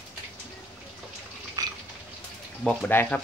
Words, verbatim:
บอกมาได้ครับ